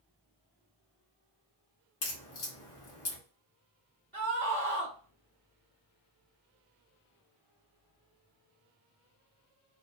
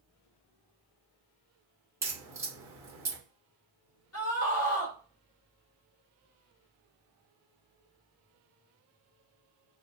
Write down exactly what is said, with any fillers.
(no speech)